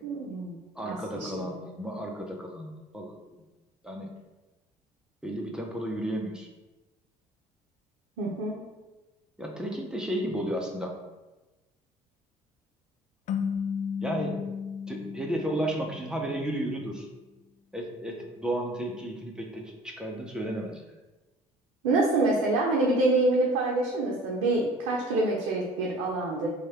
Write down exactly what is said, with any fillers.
Arkada Yaslaşıyor. kalanlar mı, arkada kalanlar falan. Yani belli bir tempoda yürüyemiyorsun. Hı hı. Ya trekking de şey gibi oluyor aslında. Yani t- hedefe ulaşmak için habire yürü yürü dur. Et, et, doğanın te- keyfini pek de çıkardığını söylenemez yani. Nasıl mesela? Hani bir deneyimini paylaşır mısın? Bir kaç kilometrelik bir alandı?